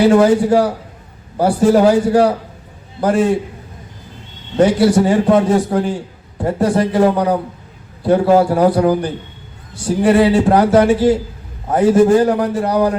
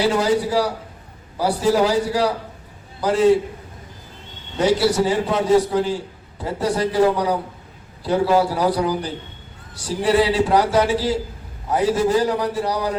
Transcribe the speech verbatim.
Line వైజ్గా బస్తీల వైజ్గా మరి వెహికల్స్ని ఏర్పాటు చేసుకొని పెద్ద సంఖ్యలో మనం చేరుకోవాల్సిన అవసరం ఉంది. సింగరేణి ప్రాంతానికి ఐదు వేల మంది రావాలని